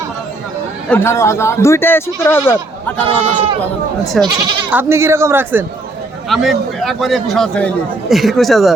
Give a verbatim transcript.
দুইটায় সতেরো হাজার। আচ্ছা আচ্ছা, আপনি কিরকম রাখছেন? আমি একবারে একুশ হাজার একুশ হাজার